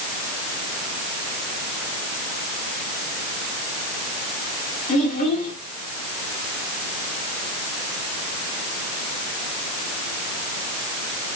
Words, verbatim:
Mm-hmm.